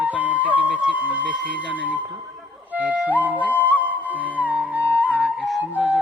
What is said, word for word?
হয়তো আমার থেকে বেশি বেশি জানেন একটু এর সম্বন্ধে। আর এর সৌন্দর্য